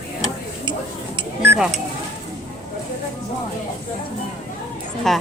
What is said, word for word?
นี่ค่ะค่ะ